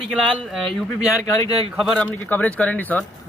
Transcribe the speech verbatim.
फिलहाल यूपी बिहार के हर एक जगह खबर हमने के कवरेज करेंगे सर।